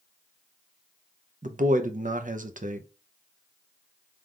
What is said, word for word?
The boy did not hesitate.